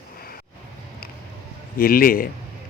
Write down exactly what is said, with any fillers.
ಇಲ್ಲಿ